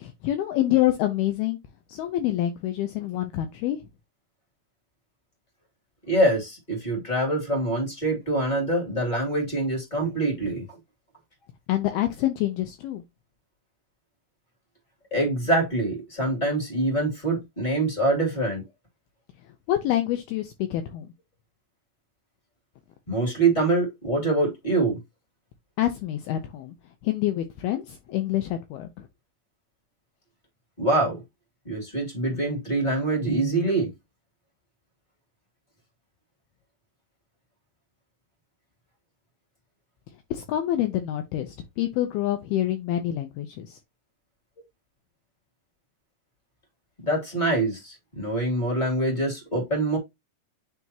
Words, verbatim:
You know, India is amazing. So many languages in one country. Yes, if you travel from one state to another, the language changes completely. And the accent changes too. Exactly. Sometimes even food names are different. What language do you speak at home? Mostly Tamil. What about you? Assamese at home, Hindi with friends, English at work. Wow, you switch between three languages easily. It's common in the Northeast. People grow up hearing many languages. That's nice. Knowing more languages open more.